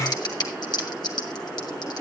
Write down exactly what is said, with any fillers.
(no speech)